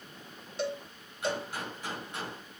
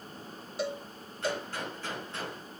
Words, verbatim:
(no speech)